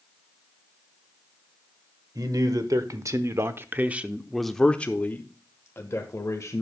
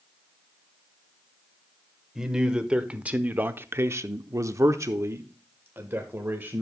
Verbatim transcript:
He knew that their continued occupation was virtually a declaration